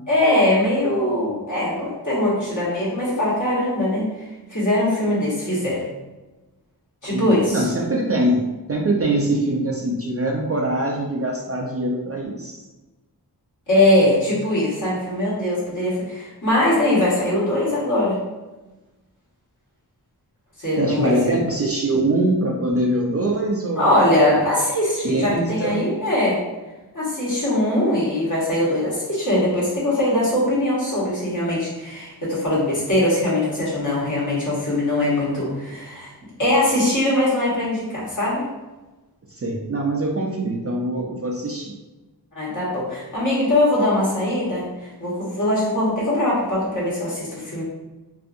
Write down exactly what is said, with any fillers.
É, meio. É, não tem terror que te dá medo, mas você fala, caramba, né? Fizeram um filme desse, fizeram. Tipo Não, isso. sempre tem. Sempre tem esse filme que, assim, tiveram coragem de gastar dinheiro para isso. É, tipo isso, sabe? Falo, meu Deus, poderia. Mas aí vai sair o dois agora. Você Você acha que não vai vale a pena ser. assistir o um para poder ver o dois? Ou Olha, assiste, já que tem aí, tem. é. Assiste um e vai sair o dois, assiste. Aí depois você consegue dar sua opinião sobre se realmente eu tô falando besteira ou se realmente você acha, não, realmente o filme não é muito. É assistível, mas não é pra indicar, sabe? Sei. Não, mas eu confio, então eu vou, vou assistir. Ah, tá bom. Amigo, então eu vou dar uma saída. Vou, vou, acho que vou até comprar uma pipoca pra ver se eu assisto o filme.